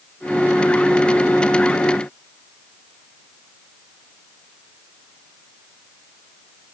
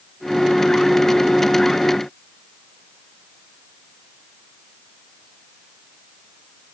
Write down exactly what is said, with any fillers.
(no speech)